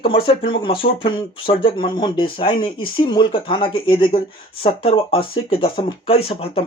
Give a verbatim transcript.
commercial फिल्मों के मशहूर फिल्म सर्जक मनमोहन देसाई ने इसी मुल्क थाना के इर्द गिर्द सत्तर व अस्सी के दशक में कई सफलता